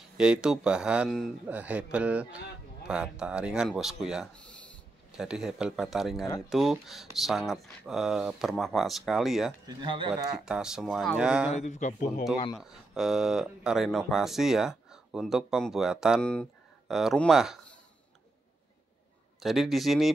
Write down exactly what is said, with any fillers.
yaitu bahan hebel bata ringan bosku ya. Jadi hebel bata ringan itu sangat e, bermanfaat sekali ya buat kita semuanya untuk e, renovasi ya, untuk pembuatan e, rumah. Jadi di sini